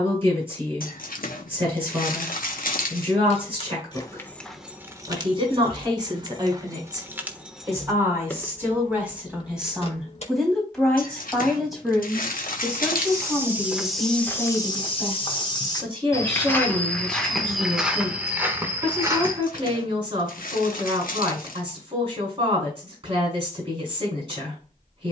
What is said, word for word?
"I will give it to you," said his father, and drew out his cheque-book. But he did not hasten to open it. His eyes still rested on his son. Within the bright, firelit room the social comedy was being played at its best. But here surely was tragedy or fate. But is not proclaim yourself a forger outright as to force your father to declare this to be his signature? he